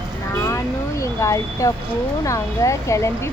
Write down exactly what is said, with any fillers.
நானும் எங்கள் அல்டப்பும் நாங்கள் கிளம்பி